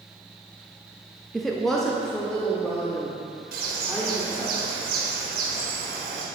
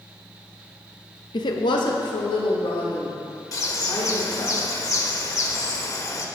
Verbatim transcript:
If it wasn't for little Rowan, I would have